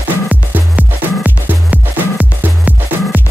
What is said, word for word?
(no speech)